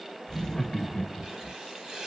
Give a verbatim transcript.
(no speech)